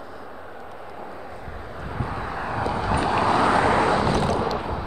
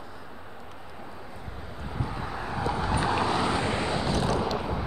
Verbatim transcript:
(no speech)